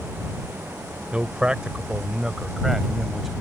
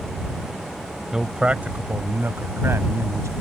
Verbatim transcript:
No practical nook or cranny in which